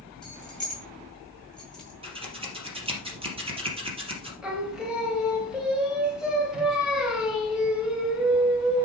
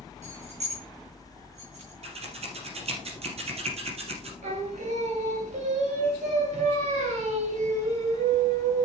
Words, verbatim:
I'm gonna be so proud of you.